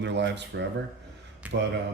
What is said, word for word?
their lives forever. But um,